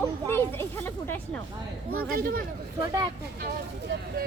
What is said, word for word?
Please এখানে ফুটাইস না।